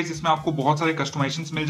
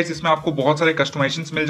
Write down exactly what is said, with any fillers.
इसमें आपको बहुत सारे कस्टमाइजेशंस मिल